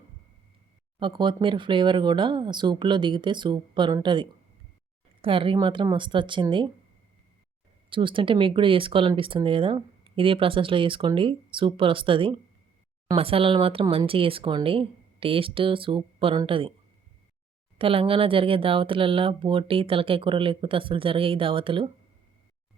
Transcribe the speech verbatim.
ఆ కొత్తిమీర ఫ్లేవర్ కూడా సూప్లో దిగితే సూపర్ ఉంటుంది. కర్రీ మాత్రం మస్తు వచ్చింది. చూస్తుంటే మీకు కూడా చేసుకోవాలనిపిస్తుంది కదా. ఇదే ప్రాసెస్లో చేసుకోండి, సూపర్ వస్తుంది. మసాలాలు మాత్రం మంచిగా వేసుకోండి, టేస్ట్ సూపర్ ఉంటుంది. తెలంగాణ జరిగే దావతులల్లో బోటి తలకాయ కూర లేకపోతే అసలు జరిగే ఈ దావతులు.